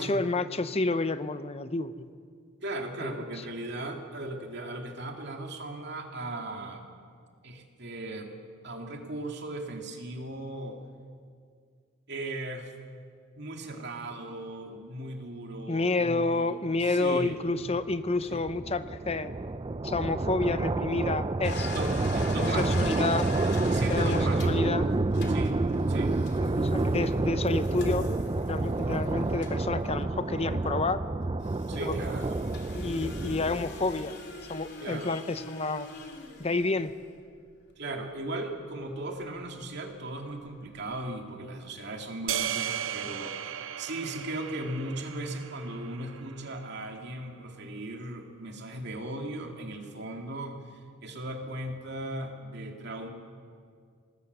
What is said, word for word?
el macho sí lo vería como algo negativo. Claro, claro, porque en realidad a lo que, a lo que están apelando son a, a, este, a un recurso defensivo eh, muy cerrado, muy duro, Miedo, muy... miedo, Sí, incluso, incluso sí, muchas veces esa homofobia reprimida es to- total. homosexualidad, Sí, es total. homosexualidad. Sí, sí, O sea, de, de eso hay estudios realmente, realmente de personas que a lo mejor querían probar sí, o- claro, y, y hay homofobia. Esa homo- En claro. plan, esa, de ahí viene. Claro, igual como todo fenómeno social, todo es muy complicado y porque las sociedades son muy complejas, pero sí, sí creo que muchas veces cuando uno escucha a alguien proferir mensajes de odio, en el fondo eso da cuenta de traumas